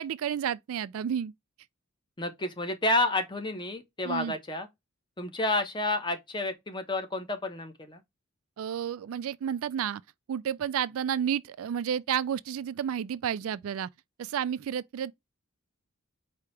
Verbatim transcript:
त्या ठिकाणी जात नाही आता मी. नक्कीच. म्हणजे त्या आठवणींनी ते हं. भागाच्या तुमच्या अशा आजच्या व्यक्तिमत्त्वावर कोणता परिणाम केला? अ, म्हणजे एक म्हणतात ना, कुठे पण जाताना नीट अ, म्हणजे त्या गोष्टीची तिथं माहिती पाहिजे आपल्याला. तसं आम्ही फिरत-फिरत